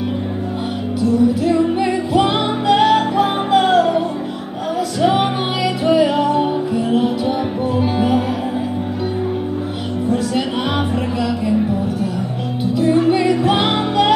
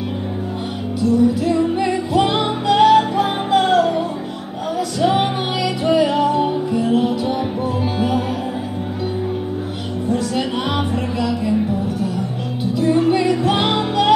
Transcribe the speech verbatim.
Tu dimmi quando, quando, dove sono i tuoi occhi e la tua bocca? Forse in Africa, che importa? Tu dimmi quando.